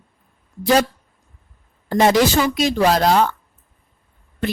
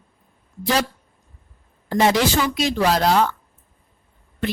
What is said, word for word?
जब नरेशों के द्वारा